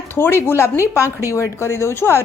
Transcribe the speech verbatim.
થોડી ગુલાબની પાંખડીઓ એડ કરી દઉં છું.